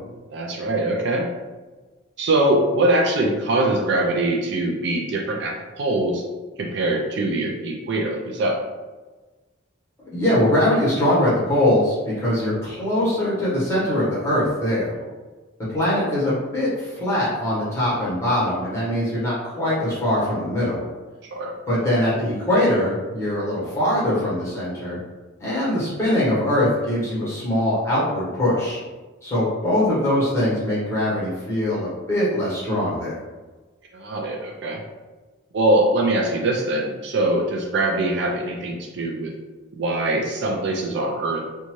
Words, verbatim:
That's right. Okay. So, what actually causes gravity to be different at the poles compared to the e- equator, like you said? Yeah, well, gravity is stronger at the poles because you're closer to the center of the Earth there. The planet is a bit flat on the top and bottom, and that means you're not quite as far from the middle. Sure. But then at the equator, you're a little farther from the center, and the spinning of Earth gives you a small outward push. So both of those things make gravity feel a bit less strong there. Got it. Okay. Well, let me ask you this then. So, does gravity have anything to do with why some places on Earth